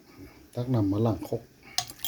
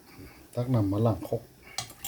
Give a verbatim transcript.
ตักน้ำมาล้างครก